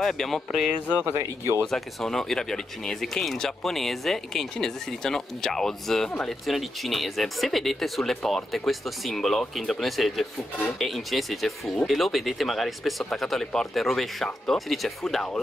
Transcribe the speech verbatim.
Poi abbiamo preso cos'è? I gyoza, che sono i ravioli cinesi, che in giapponese, che in cinese si dicono jiaozi. Una lezione di cinese. Se vedete sulle porte questo simbolo, che in giapponese si legge fuku e in cinese si dice fu, e lo vedete magari spesso attaccato alle porte rovesciato, si dice fudaol,